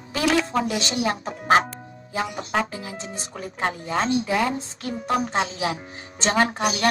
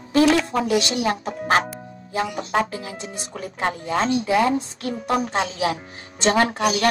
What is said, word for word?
Pilih foundation yang tepat, yang tepat dengan jenis kulit kalian dan skin tone kalian. Jangan kalian